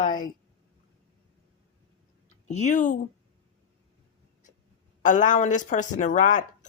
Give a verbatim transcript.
Like, you allowing this person to rot